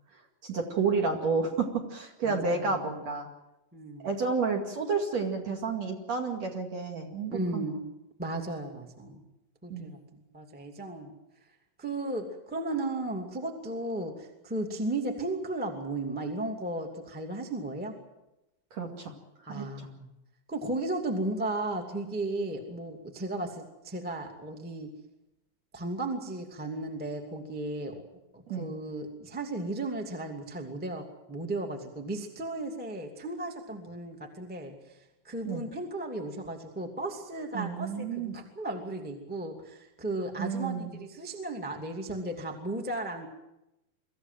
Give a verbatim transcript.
진짜 돌이라도 그냥 내가 맞아요. 뭔가 음. 애정을 쏟을 수 있는 대상이 있다는 게 되게 행복한 것 음, 맞아요, 맞아요. 음. 돌이라도. 맞아, 애정은. 그, 그러면은 그것도 그 김희재 팬클럽 모임, 막 이런 것도 가입을 하신 거예요? 그렇죠. 하였죠. 아, 그럼 거기서도 뭔가 되게, 뭐, 제가 봤을, 제가 어디 관광지 갔는데 거기에 네. 그, 사실 이름을 제가 뭐 잘 못 외워, 못 외워가지고, 미스트롯에 참가하셨던 분 같은데, 그분 네. 팬클럽에 오셔가지고, 버스가, 버스에 그분 음. 큰 얼굴이 돼 있고, 그 음. 아주머니들이 수십 명이 나, 내리셨는데 다 모자랑